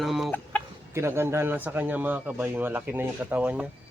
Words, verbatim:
Namang kinagandahan lang sa kanya mga kabay, malaki na yung katawan niya.